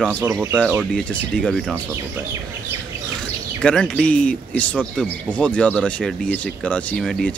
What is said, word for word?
Transfer होता है और डी एच एस सिटी का भी ट्रांसफ़र होता है। करंटली इस वक्त बहुत ज़्यादा रश है डी एच ए कराची में। D H